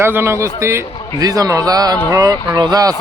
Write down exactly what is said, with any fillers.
জনগোষ্ঠী যিজন ৰজা ঘৰৰ ৰজা আছে